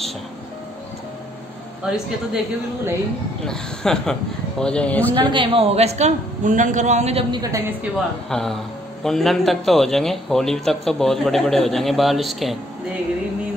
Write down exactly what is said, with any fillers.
और इसके तो देखिए बिल्कुल है ही हो जाएंगे। मुंडन कहीं में होगा इसका, मुंडन करवाओगे जब नहीं कटेंगे इसके बाल। हाँ मुंडन तक तो हो जाएंगे, होली तक तो बहुत बड़े बड़े हो जाएंगे बाल इसके। देख रही